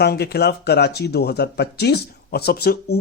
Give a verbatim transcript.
पाकिस्तान के खिलाफ कराची दो हज़ार पच्चीस और सबसे